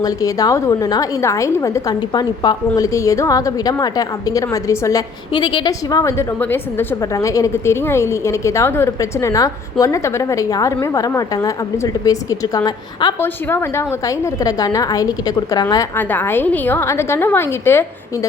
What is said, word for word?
உங்களுக்கு ஏதாவது ஒன்றுனா இந்த அயலி வந்து கண்டிப்பாக நிற்பா, உங்களுக்கு எதுவும் ஆக விட மாட்டேன் அப்படிங்கிற மாதிரி சொல்ல, இதை கேட்ட சிவா வந்து ரொம்பவே சந்தோஷப்படுறாங்க. எனக்கு தெரியும் அயலி, எனக்கு ஏதாவது ஒரு பிரச்சனைனா ஒன்றை தவிர வேறு யாருமே வரமாட்டாங்க அப்படின்னு சொல்லிட்டு பேசிக்கிட்டு இருக்காங்க. அப்போது சிவா வந்து அவங்க கையில் இருக்கிற கன்னை அயலி கிட்ட கொடுக்குறாங்க. அந்த அயலியும் அந்த கன்னை வாங்கிட்டு இந்த